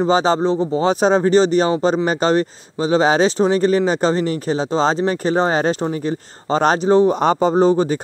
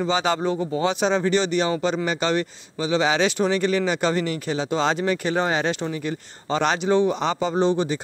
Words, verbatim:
बाद आप लोगों को बहुत सारा वीडियो दिया हूँ, पर मैं कभी मतलब अरेस्ट होने के लिए न कभी नहीं खेला। तो आज मैं खेल रहा हूँ अरेस्ट होने के लिए, और आज लोग आप आप लोगों को दिखा